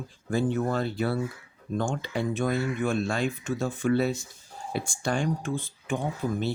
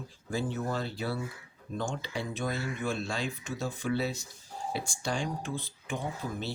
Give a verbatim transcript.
when you are young, not enjoying your life to the fullest. It's time to stop making